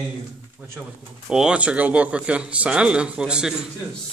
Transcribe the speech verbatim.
O, čia gal buvo kokia salė, klausyk.